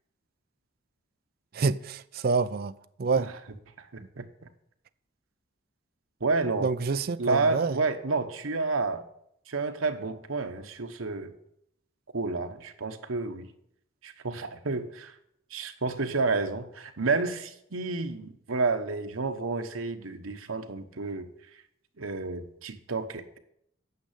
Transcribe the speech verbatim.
Ça va, ouais. Ouais, Donc, non. je sais pas, Là, ouais. ouais, non, tu as, tu as un très bon point hein, sur ce coup-là. Je pense que oui. Je pense que, je pense que tu as raison. Même si, voilà, les gens vont essayer de défendre un peu euh, TikTok